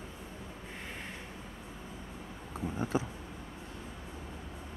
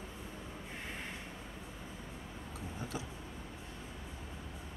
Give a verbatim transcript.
그만하더라.